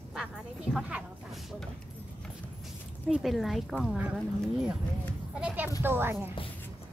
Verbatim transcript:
ปากอะไรพี่เขาถ่ายเราสามคนไม่เป็นไรกล้องเราแบบนี้ไม่ได้เต็มตัวไง